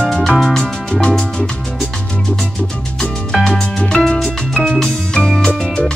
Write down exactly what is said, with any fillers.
(no speech)